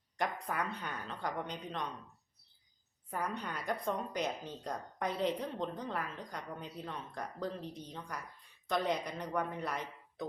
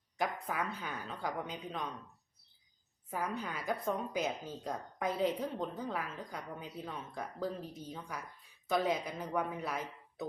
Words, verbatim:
กับสามห้าเนาะค่ะพ่อแม่พี่น้องสามห้ากับสองแปดนี่ก็ไปได้ทั้งบนทั้งล่างเด้อค่ะพ่อแม่พี่น้องก็เบิ่งดีๆเนาะค่ะตอนแรกก็นึกว่ามันหลายตัว